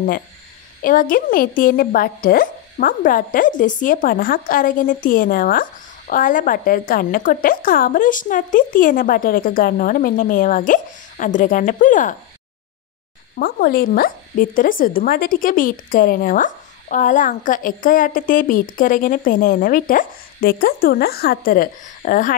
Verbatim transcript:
ඒ වගේම මේ තියෙන්නේ බටර්. මම බටර් දෙසිය පනහක් අරගෙන තියෙනවා. ඔයාලා බටර් ගන්නකොට කාමර උෂ්ණත්වයේ තියෙන බටර් එක ගන්න ඕනේ. මෙන්න මේ වගේ අඳුර ගන්න පුළුවන්. මම මුලින්ම බිත්තර සුදු මද ටික බීට් කරනවා. ඔයාලා අංක එක යටතේ බීට් කරගෙන පෙනෙන විට දෙක තුන හතර